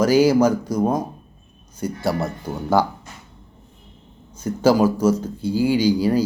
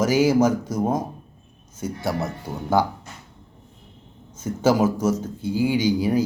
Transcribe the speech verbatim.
ஒரே மருத்துவம் சித்த மருத்துவம்தான். சித்த மருத்துவத்துக்கு ஈடு இணை